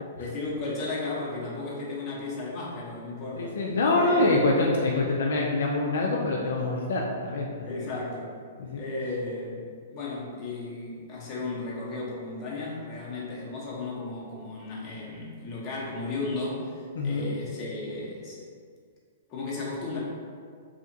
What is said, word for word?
Prefiero un colchón a cama porque tampoco es que tenga una pieza de más, pero no Sí, importa. sí. No, no, y cuestión, en cuestión también me amo un algo, pero tengo que vomitar, está bien. Exacto. Sí, sí. Eh, bueno, y hacer un recorrido por montaña realmente es hermoso. Uno como, como na- eh, local, como oriundo, Ujú. eh, se, se- como que se acostumbra.